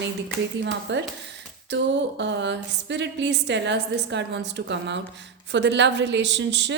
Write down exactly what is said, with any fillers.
नहीं दिख रही थी वहाँ पर. तो spirit please tell us, this card wants to come out for the love relationship.